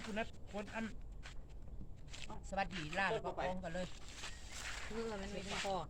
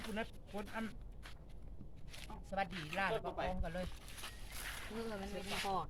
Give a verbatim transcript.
คุณนะคนอันสวัสดีล่าแล้วก็กองกันเลยเออมันไม่ได้พอด